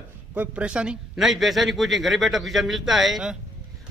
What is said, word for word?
कोई परेशानी नहीं? परेशानी कुछ नहीं, घर बैठा वीजा मिलता है।